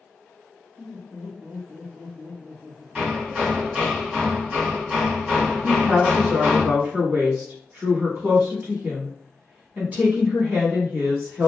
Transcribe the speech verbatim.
He passed his arm about her waist, drew her closer to him, and taking her hand in his, held